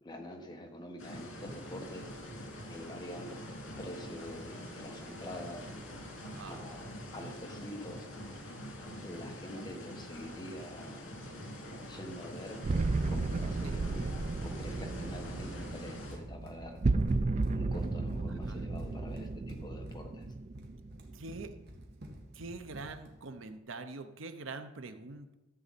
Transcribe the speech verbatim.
ganancias económicas del deporte, que varían el precio de las entradas a, a los recintos, la gente seguiría yendo a ver cómo se hace, porque al final la gente está dispuesta a pagar un costo a lo mejor más elevado para ver este tipo de deportes. Qué, qué gran comentario, qué gran pregunta.